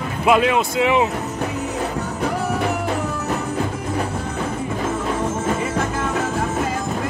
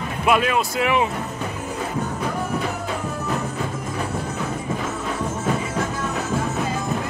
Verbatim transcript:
Valeu, seu!